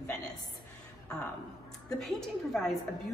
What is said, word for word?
Venice. Um, the painting provides a beautiful